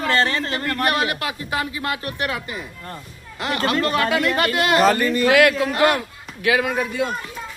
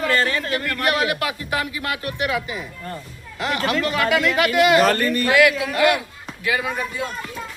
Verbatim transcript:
वाले पाकिस्तान की माँ चोते रहते हैं, हम लोग आटा नहीं खाते। गाली नहीं तुम तो गेट बंद कर दियो।